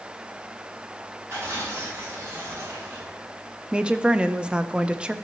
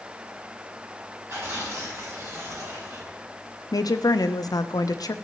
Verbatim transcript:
Major Vernon was not going to trick